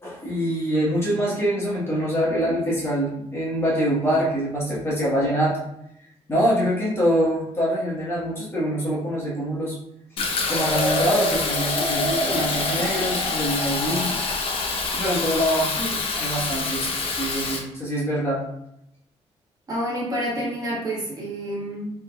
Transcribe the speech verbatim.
Y hay muchos más que en ese momento no saben el, el festival en Valledupar, que es el Master Festival Vallenato. No, yo creo que en todo, toda la región tienen las muchos, pero uno solo conoce como los que más han nombrado, que son los de México, los Ángeles Negros, los de Medellín, pero en todo lado hay bastantes, sí, eso sí es verdad. Ah, bueno, y para terminar, pues, em,